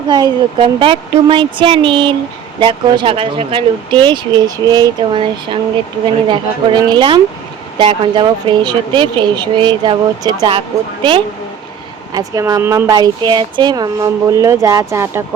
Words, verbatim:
Guys welcome back to my channel. দেখো সকাল সকাল উঠে শুয়ে শুয়েই তোমাদের সঙ্গে একটুখানি দেখা করে নিলাম। তো এখন যাবো ফ্রেশ হতে, ফ্রেশ হয়ে যাবো হচ্ছে চা করতে। আজকে মাম্মাম বাড়িতে আছে, মাম্মাম বললো যা চাটা